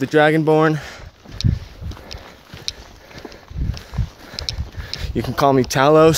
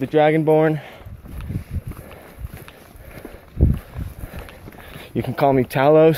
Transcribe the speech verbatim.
The Dragonborn. You can call me Talos.